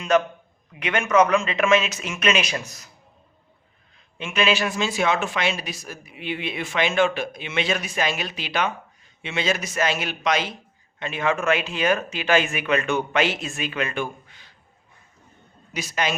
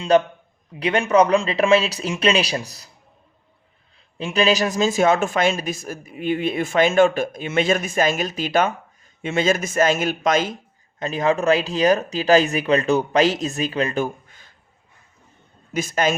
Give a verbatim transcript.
In the given problem, determine its inclinations. Inclinations means you have to find this, you, you find out, you measure this angle theta, you measure this angle pi, and you have to write here theta is equal to, pi is equal to this angle